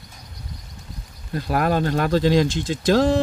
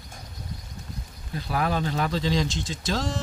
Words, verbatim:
Nè lá là nè lá tôi cho nên chi chơi chơi